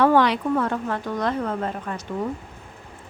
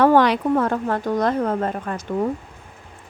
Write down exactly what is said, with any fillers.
Assalamualaikum warahmatullahi wabarakatuh.